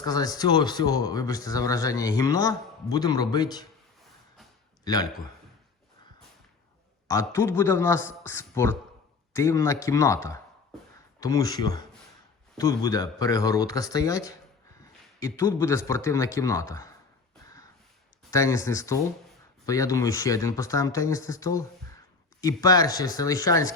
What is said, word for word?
сказати, з цього всього, вибачте за враження, гімна, будемо робити ляльку. А тут буде в нас спортивна кімната. Тому що тут буде перегородка стоять, і тут буде спортивна кімната. Тенісний стол. То я думаю, ще один поставимо тенісний стол. І перший селищанський